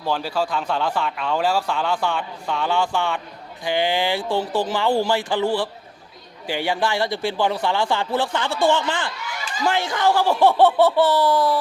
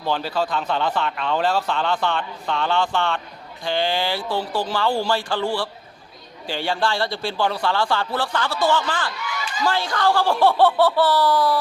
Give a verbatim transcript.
บอลไปเข้าทางสารศาสตร์เอาแล้วครับสารศาสตร์สารศาสตร์แทงตรงตรงเมาส์ไม่ทะลุครับแต่ยังได้ครับจะเป็นบอลของสารศาสตร์ผู้รักษาประตูออกมาไม่เข้าครับโอ้โห